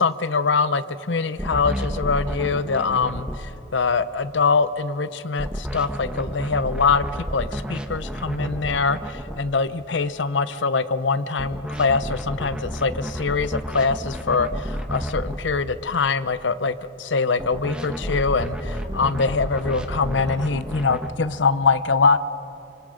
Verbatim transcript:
something around like the community colleges around you, the um, the adult enrichment stuff, like they have a lot of people, like speakers come in there, and the, you pay so much for like a one-time class, or sometimes it's like a series of classes for a certain period of time, like a, like say like a week or two, and um, they have everyone come in, and he, you know, gives them like a lot